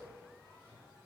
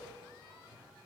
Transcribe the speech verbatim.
(no speech)